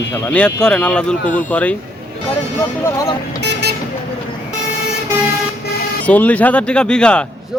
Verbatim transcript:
ইনশাআল্লাহ নিয়ত করেন, আল্লাহ যুল কবুল করেই। চল্লিশ হাজার টাকা বিঘা।